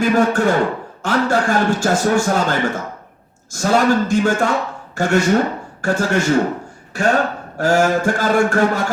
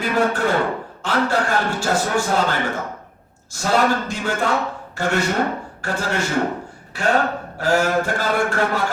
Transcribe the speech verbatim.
የሚሞክረው አንድ አካል ብቻ ሲሆን ሰላም አይመጣም። ሰላም እንዲመጣ ከገዢው ከተገዢው ከተቃረንከው